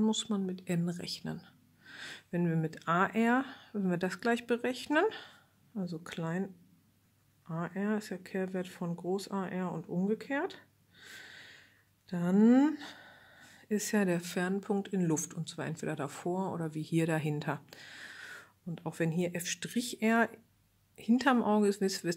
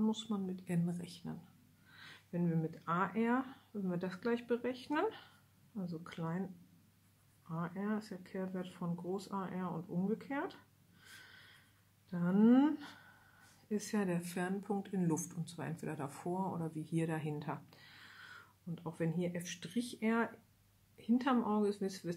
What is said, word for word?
muss man mit n rechnen. Wenn wir mit A R, wenn wir das gleich berechnen, also klein A R ist der Kehrwert von groß A R und umgekehrt, dann ist ja der Fernpunkt in Luft, und zwar entweder davor oder wie hier dahinter. Und auch wenn hier F' R hinterm Auge ist,